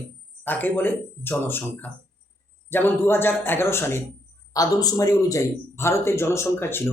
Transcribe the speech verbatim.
তাকে বলে জনসংখ্যা। যেমন দু হাজার এগারো সালের আদমশুমারি অনুযায়ী ভারতের জনসংখ্যা ছিল